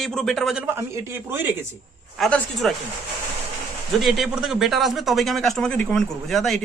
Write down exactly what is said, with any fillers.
এই পুরো better version আমি এটি পুরোই রেখেছি, আদার্স কিছু রাখিনি। যদি এটি পুরো থেকে বেটার আসবে তবে কি আমি কাস্টমারকে রিকমেন্ড করবো যে দাদা